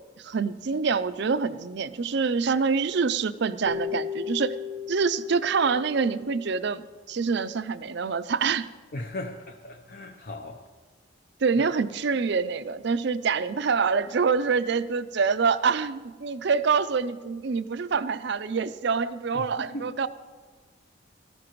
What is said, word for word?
很经典，我觉得很经典，就是相当于日式奋战的感觉，就是日式就看完那个你会觉得其实人生还没那么惨。好，对，那个很治愈那个，但是贾玲拍完了之后，瞬间就觉得啊，你可以告诉我你不你不是反派他的也行，你不用了，你不用告。